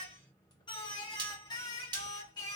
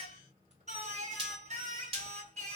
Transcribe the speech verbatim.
(no speech)